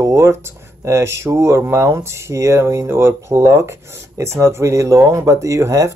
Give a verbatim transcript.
word uh, shoe or mount here in or plug. It's not really long, but you have